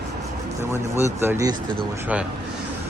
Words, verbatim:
Думаю, не будете лізти, думаю, що я.